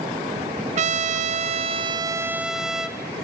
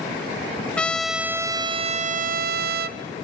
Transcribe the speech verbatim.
(no speech)